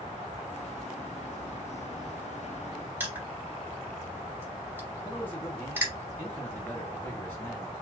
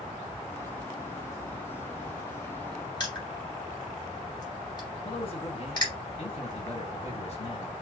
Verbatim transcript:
Although it was a good game, Infinitely better, bigger, smaller.